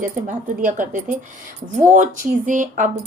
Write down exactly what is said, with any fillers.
जैसे महत्व दिया करते थे, वो चीज़ें अब